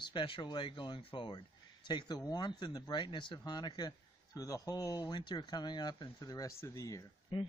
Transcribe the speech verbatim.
special way going forward. Take the warmth and the brightness of Hanukkah through the whole winter coming up and for the rest of the year. Mm-hmm.